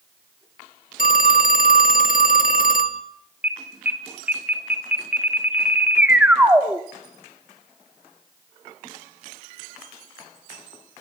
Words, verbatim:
(no speech)